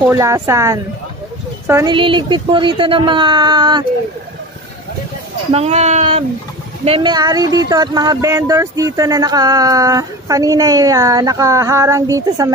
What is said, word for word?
pulasan. So nililigpit po rito ng mga mga may-ari dito at mga vendors dito na naka kanina uh, nakaharang dito sa